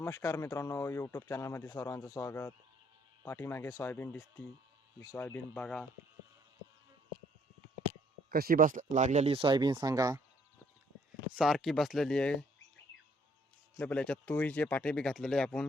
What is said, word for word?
नमस्कार मित्रांनो, यूट्यूब चॅनलमध्ये सर्वांचं स्वागत। पाठीमागे सोयाबीन दिसती, ही सोयाबीन बघा कशी बस लागलेली सोयाबीन सांगा, सारखी बसलेली आहे। डबल याच्यात तुरीचे पाटे बी घातलेले आपण।